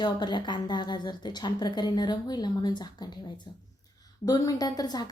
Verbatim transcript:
वापरल्या कांदा गाजर ते छान प्रकारे नरम होईल ना, म्हणून झाकण ठेवायचं. दोन मिनिटांतर झाकण